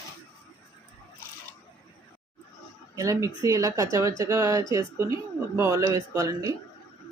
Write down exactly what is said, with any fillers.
ఇలా మిక్సీ ఇలా కచ్చవచ్చగా చేసుకుని ఒక బౌల్లో వేసుకోవాలండి.